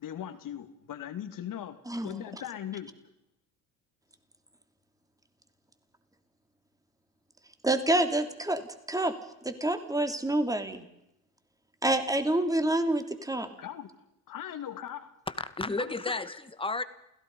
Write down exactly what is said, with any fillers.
They want you, but I need to know what that thing do. That guy, that cop, the cop was nobody. I, I don't belong with the cop. Cop? I ain't no cop. Look at that. She's art.